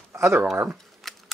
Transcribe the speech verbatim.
other arm.